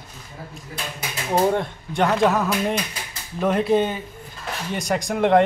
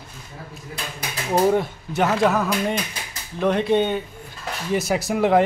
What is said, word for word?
और जहाँ जहाँ हमने लोहे के ये सेक्शन लगाए